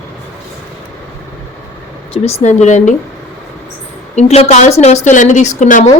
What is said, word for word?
చూపిస్తున్నాను చూడండి. ఇంట్లో కావాల్సిన వస్తువులు అన్నీ తీసుకున్నాము.